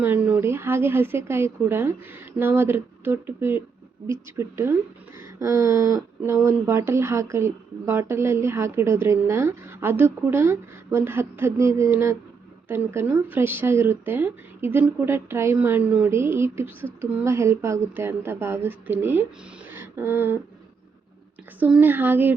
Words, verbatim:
ಮಾಡಿ ನೋಡಿ. ಹಾಗೆ ಹಸೆಕಾಯಿ ಕೂಡ ನಾವು ಅದರ ತೊಟ್ಟು ಬಿ ಬಿಚ್ಚಿಬಿಟ್ಟು ನಾವೊಂದು ಬಾಟಲ್ ಹಾಕಲ್ ಬಾಟಲಲ್ಲಿ ಹಾಕಿಡೋದ್ರಿಂದ ಅದು ಕೂಡ ಒಂದು ಹತ್ತು ಹದಿನೈದು ದಿನ ತನಕನೂ ಫ್ರೆಶ್ ಆಗಿರುತ್ತೆ. ಇದನ್ನು ಕೂಡ ಟ್ರೈ ಮಾಡಿ ನೋಡಿ. ಈ ಟಿಪ್ಸು ತುಂಬ ಹೆಲ್ಪ್ ಆಗುತ್ತೆ ಅಂತ ಭಾವಿಸ್ತೀನಿ. ಸುಮ್ಮನೆ ಹಾಗೆ